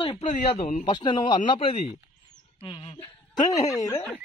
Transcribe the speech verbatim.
ఇప్పుడే తీయద్దు, ఫస్ట్ నేను అన్నప్పుడే తీ.